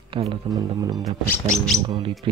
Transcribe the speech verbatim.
Kalau teman-teman mendapatkan kolibri